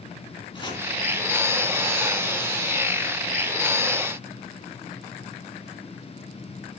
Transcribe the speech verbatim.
(no speech)